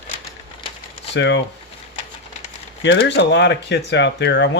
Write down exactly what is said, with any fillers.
So yeah, there's a lot of kits out there. I want